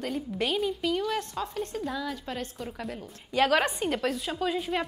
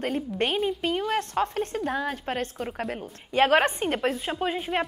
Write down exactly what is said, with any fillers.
Ele bem limpinho é só felicidade para esse couro cabeludo. E agora sim, depois do shampoo a gente vem